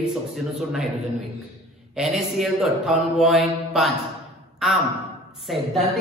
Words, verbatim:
एक सौ oxygen nitrogen એક Na C L તો અઠ્ઠાવન પોઈન્ટ પાંચ. આમ સૈદ્ધાંતિક